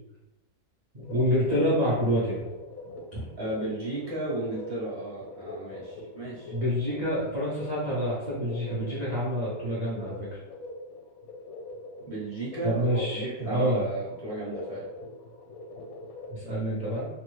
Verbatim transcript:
وانجلترا مع كرواتيا. آه بلجيكا وانجلترا، اه, آه ماشي ماشي. بلجيكا فرنسا صعدت على حساب بلجيكا، بلجيكا كانت عامله بطوله جامده على فكره. بلجيكا طب اه بلجيكا ماشي كانت اه. عاملة بطولة جامدة فعلا. اسالني انت بقى.